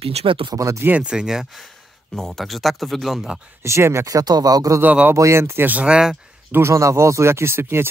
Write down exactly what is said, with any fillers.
pięć metrów, albo nawet więcej, nie? No, także tak to wygląda. Ziemia kwiatowa, ogrodowa, obojętnie, żre, dużo nawozu, jakieś sypniecie.